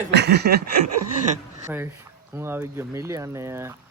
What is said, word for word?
હું આવી ગયો મિલી અને